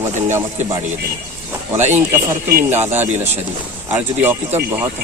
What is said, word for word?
আমাদের নিয়ামতকে বাড়িয়ে দেন। ওয়ালা ইন কাফারতুম ইন্না আযাবি লাশাদীদ, আর যদি অকৃতজ্ঞ হও